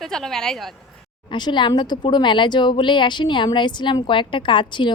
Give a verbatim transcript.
তো চলো মেলায় যাওয়া যাক। আসলে আমরা তো পুরো মেলায় যাবো বলেই আসিনি, আমরা এসেছিলাম কয়েকটা কাজ ছিল